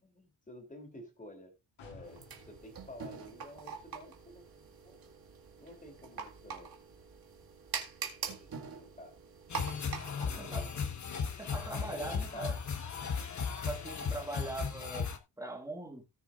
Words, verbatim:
Você não tem muita escolha. É, você tem que falar a língua, ou senão você não, não tem como você... Você pra trabalhar, né, cara? Pra quem trabalhava pra ONU,